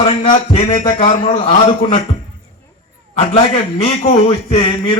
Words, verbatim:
పరంగా చేనేత కార్మికులను ఆదుకున్నట్టు అట్లాగే మీకు ఇస్తే మీరు